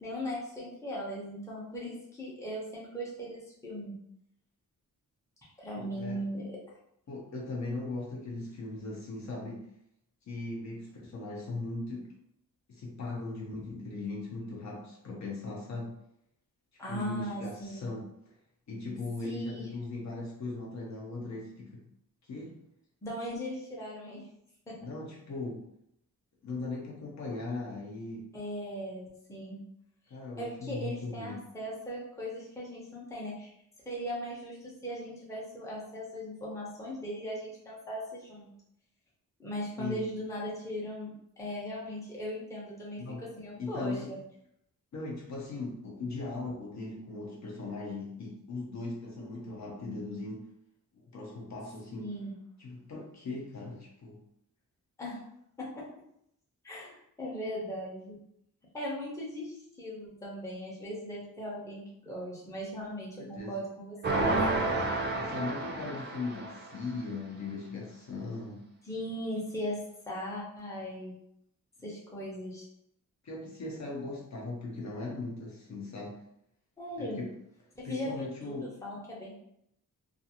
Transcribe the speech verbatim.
nem um nexo entre elas. Então, por isso que eu sempre gostei desse filme. Pra É, mim, eu eu também não gosto daqueles filmes assim, sabe? Que meio que os personagens são muito, se pagam de muito inteligentes, muito rápidos pra pensar, sabe? Tipo de ah, investigação. sim, E tipo, eles já sim. deduzem várias coisas uma atrás da outra, aí você fica, quê? Da onde eles tiraram isso? Não, tipo, não dá nem pra acompanhar. Aí, É, sim. cara, eu É acho porque muito eles têm ruim. acesso a coisas que a gente não tem, né? Seria mais justo se a gente tivesse o acesso às informações deles e a gente pensasse junto. Mas quando Sim. eles do nada tiram, é, realmente, eu entendo, eu também Não. fico assim, eu, E também, poxa, não, e tipo assim, o, o diálogo dele com outros personagens e os dois pensando muito rápido e deduzindo o próximo passo, assim, sim, tipo, pra quê, cara? Tipo, é verdade. É muito de estilo também. Às vezes deve ter alguém que goste, mas realmente eu certeza. concordo com você nessa. Principalmente por causa de filme da C I A, de investigação. Sim, C S I, essas coisas. Pior que C S I eu gostava, porque não era muito assim, sabe? É Sério. porque, Você já viu principalmente tudo? o. Falam que é bem.